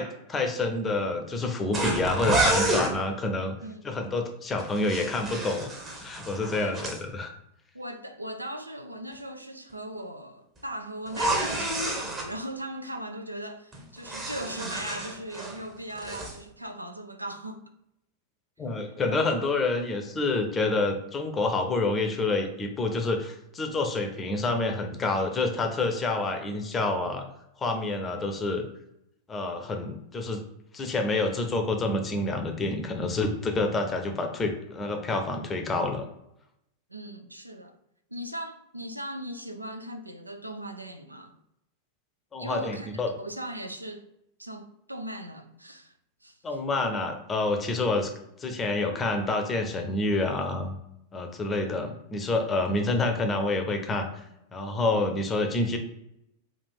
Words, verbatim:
太深的，就是伏笔啊或者反转啊，可能就很多小朋友也看不懂，我是这样觉得的。我我当时我那时候是和我爸和我奶奶，然后他们看完都觉得，就是这个时候就是没有必要让票房这么高。呃，可能很多人也是觉得中国好不容易出了一部，就是制作水平上面很高的，就是它特效啊、音效啊、画面啊，都是呃很就是之前没有制作过这么精良的电影，可能是这个大家就把推那个票房推高了。嗯，是的。你像你像你喜欢看别的动画电影吗？因为动画电影，你我看你的头说像也是像动漫的。动漫啊，呃，其实我之前有看《刀剑神域》啊，呃之类的。你说呃，《名侦探柯南》我也会看，然后你说的《进击》